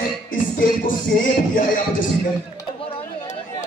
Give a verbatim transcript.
इस गेम को सेव किया है आप जसीम ने।